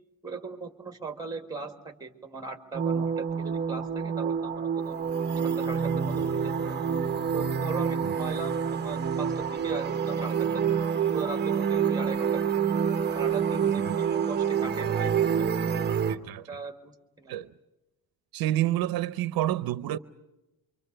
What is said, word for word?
ওরকম কখনো সকালে ক্লাস থাকে তোমার আটটা বা নয়টার দিকে যদি ক্লাস থাকে তাহলে তো আমার অন্তত সাতটা সাড়ে সাতটার মতো উঠতে হয়। তো ধরো আমি ঘুমাইলাম তোমার পাঁচটার দিকে আর উঠলাম সাড়ে চারটার দিকে, পুরো রাত মধ্যে দুই আড়াই ঘন্টা ঘুম। সারাটা দিন যে কি কষ্টে কাটে ভাই বুঝতে পারো। এটা এটা বুঝতে না। সেই দিনগুলো তাহলে কি করো দুপুরে?